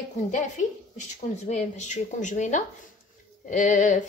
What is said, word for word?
يكون دافي باش تكون زوين باش تكون زوينه.